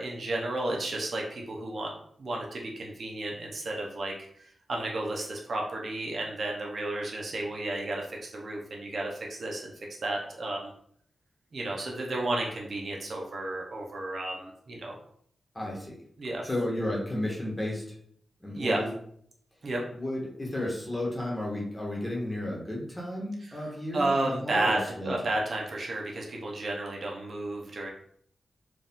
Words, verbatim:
In general, it's just, like, people who want want it to be convenient instead of, like, "I'm gonna go list this property," and then the realtor is gonna say, "Well, yeah, you gotta fix the roof, and you gotta fix this and fix that," um, you know, so th they're wanting convenience over over, um, you know I see. Yeah. So you're a commission-based Yeah. employee? Yep. Would is there a slow time? Are we are we getting near a good time of year of Um, fall or a bad slow a bad time? time for sure because people generally don't move during